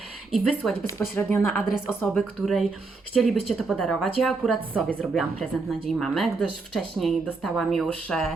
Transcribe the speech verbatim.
i wysłać bezpośrednio na adres osoby, której chcielibyście to podarować. Ja akurat sobie zrobiłam prezent na Dzień Mamy, gdyż wcześniej dostałam już